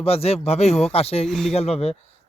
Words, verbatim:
বা যেভাবেই হোক আসে ইলিগালভাবে,